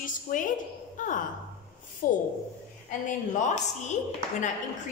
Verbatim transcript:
squared? Ah, four. And then lastly, when I increase